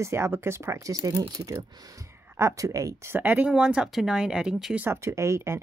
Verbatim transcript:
is the abacus practice they need to do. Up to eight. So adding ones up to nine, adding twos up to eight, and